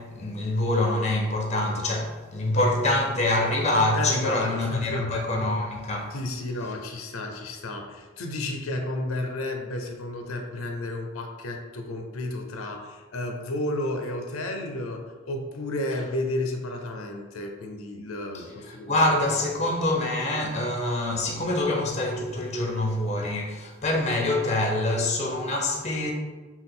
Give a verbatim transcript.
il volo non è importante, cioè l'importante è arrivarci, eh, però in una maniera un po' economica. Sì, sì, no, ci sta, ci sta. Tu dici che converrebbe secondo te prendere un pacchetto completo tra eh, volo e hotel oppure vedere separatamente, quindi il costo di un Guarda, volo? secondo me, eh, siccome dobbiamo stare tutto il giorno fuori, per me gli hotel sono un aspetto